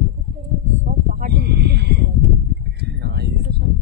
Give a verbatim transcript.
সব পাহাড়